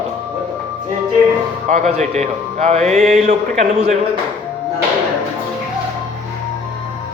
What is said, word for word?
কাজ এটাই হোক। এই লোকটা কেন বুঝে